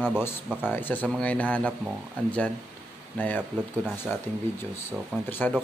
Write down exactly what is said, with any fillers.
Mga boss, baka isa sa mga hinahanap mo andyan na i-upload ko na sa ating video. So kung interesado